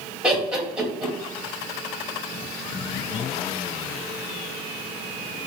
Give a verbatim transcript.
(no speech)